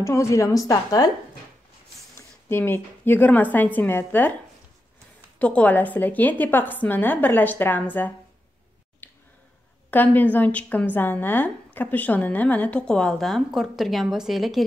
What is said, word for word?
o'zinglar mustaqil. Demak, yigirma santimetr to'qib olasizlar. Keyin tepa qismini birlashtiramiz. Kombinezonchikimizni, kapushonini mana to'qib oldim. Ko'rib turgan bo'lsanglar